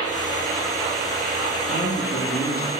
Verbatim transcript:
Thank you.